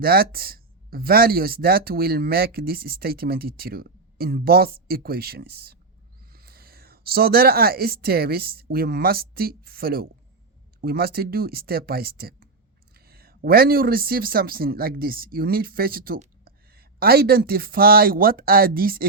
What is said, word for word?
that values that will make this statement true in both equations. So there are steps we must follow. We must do step by step. When you receive something like this, you need first to identify what are these